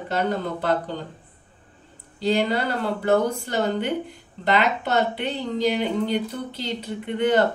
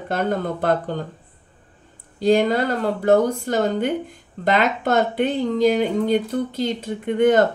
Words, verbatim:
இருக்கான்னு நம்ம பார்க்கணும். ஏன்னா நம்ம ப்ளவுஸில் வந்து பேக் பார்ட்டு இங்கே இங்கே தூக்கிட்டு இருக்குது